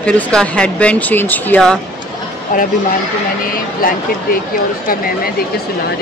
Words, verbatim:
फिर उसका headband change किया और अब ईमान को मैंने ब्लैंकेट दे के और उसका मैं मैं दे के सुला